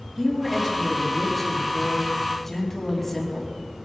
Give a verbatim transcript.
You were educated rich and poor, gentle and simple.